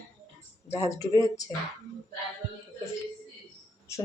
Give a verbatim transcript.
জাহাজ ডুবে যাচ্ছে।